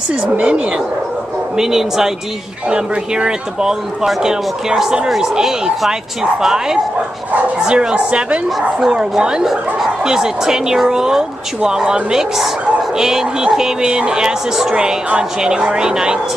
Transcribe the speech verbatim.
This is Minion. Minion's I D number here at the Baldwin Park Animal Care Center is A five two five, zero seven four one. He's a ten-year-old Chihuahua mix, and he came in as a stray on January nineteenth.